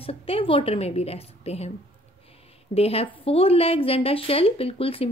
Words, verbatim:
सकते हैं, वाटर में भी रह सकते हैं। They have four legs and a shell, बिल्कुल